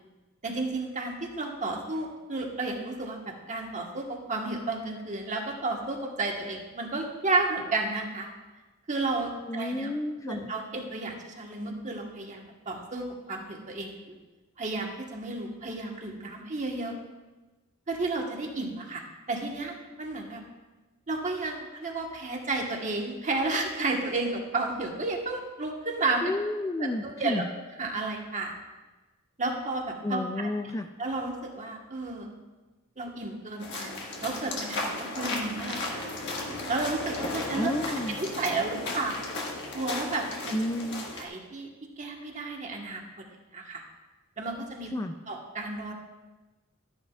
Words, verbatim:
แต่จริง ๆ การที่เราต่อสู้ คือเรายังรู้สึกว่าแบบการต่อสู้กับความหิวตอนกลางคืน แล้วก็ต่อสู้กับใจตัวเอง มันก็ยากเหมือนกันนะคะ คือเรา อืใจเนี่ย ม คเหม่ือนเะ ราเห็นตัวอย่างชัด ๆ เลย เมื่อคืนเราพยายามแบบต่อสู้กับความหิวตัวเอง คือพยายามที่จะไม่ลุก พยายามดื่มน้ำให้เยอะ ๆ เพื่อที่เราจะได้อิ่มอะค่ะ แต่ทีเนี้ยมันเหมือนแบบ เราก็ยัง เขาเรียกว่าแพ้ใจตัวเอง แพ้ ร่างกาย ตัวเองกับความหิว ก็ยังต้องลุกขึ้นมา อืแบบเปิดม ตู้เคย็น แล้ว่ะ หาอะไรทาน แล้วพอแบบอ๋อ พอทานเสร็จ ค่ะ แล้วเรารู้สึกว่า เออ เราอิ่มเกินไป แล้วเกิดปัญหาก็คือ แล้วเรารู้สึกว่า มันจะอเริ่มกลายเป็นา นิสัยแล้วหรือเปล่า กลัวว่าแบบมันจะเป็นนิสัยที่ ที่แก้ไม่ได้ในอนาคต อย่างเงี้ยค่ะ แล้วมันก็จะมีคผล่ะ ต่อการนอน